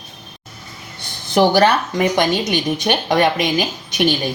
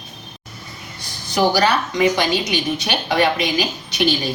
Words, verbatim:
સો ગ્રામ મેં પનીર લીધું છે. હવે આપણે એને છીણી લઈશું.